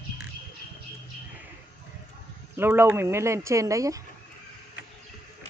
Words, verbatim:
Lâu lâu mình mới lên trên đấy chứ.